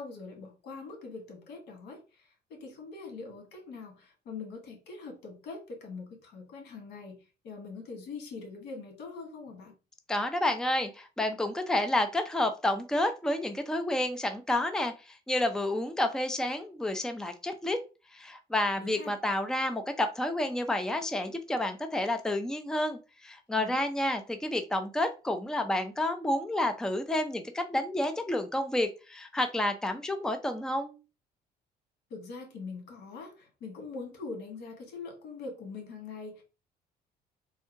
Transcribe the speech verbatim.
rồi lại bỏ qua mất cái việc tổng kết đó ấy. Vậy thì không biết là liệu có cách nào mà mình có thể kết hợp tổng kết với cả một cái thói quen hàng ngày để mà mình có thể duy trì được cái việc này tốt hơn không hả bạn? Có đó bạn ơi, bạn cũng có thể là kết hợp tổng kết với những cái thói quen sẵn có nè, như là vừa uống cà phê sáng, vừa xem lại checklist. Và Ý việc ha, mà tạo ra một cái cặp thói quen như vậy á, sẽ giúp cho bạn có thể là tự nhiên hơn. Ngoài đúng. ra nha, thì cái việc tổng kết cũng là bạn có muốn là thử thêm những cái cách đánh giá chất lượng công việc hoặc là cảm xúc mỗi tuần không? Thực ra thì mình có á, mình cũng muốn thử đánh giá cái chất lượng công việc của mình hàng ngày.